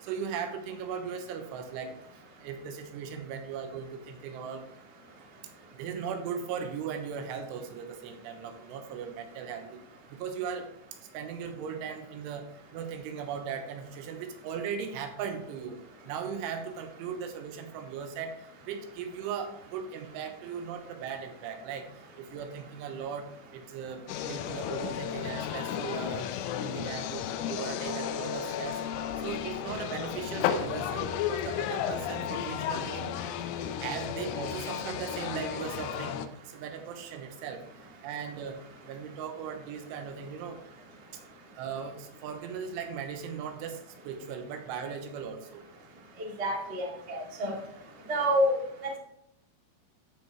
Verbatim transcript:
So you have to think about yourself first, like if the situation when you are going to thinking about this is not good for you and your health also at the same time, not, not for your mental health, because you are spending your whole time in the you know thinking about that kind of situation which already happened to you. Now you have to conclude the solution from your side which give you a good impact to you, not the bad impact. Like if you are thinking a lot, it's uh, making your overthinking and stressful uh, overthinking and you are taking a lot of stress, so it's not a beneficial for yourself because the other person who is thinking as they also suffer the same like you are suffering. It's a better question itself. And uh, when we talk about these kind of things, you know, uh, forgiveness is like medicine, not just spiritual but biological also. Exactly, okay. So, so let's